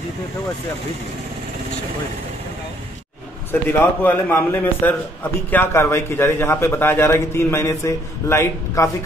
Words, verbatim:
sir Dilawarpur वाले मामले में सर अभी क्या कार्रवाई की जा रही है, जहाँ पे बताया जा रहा है कि तीन महीने से लाइट काफी